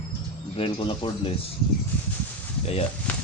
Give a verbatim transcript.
grill ko na cordless, kaya